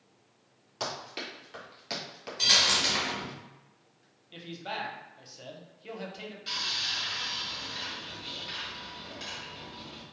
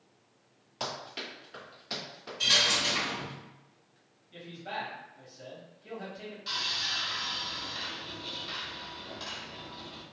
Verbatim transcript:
If he's back, I said, he'll have taken...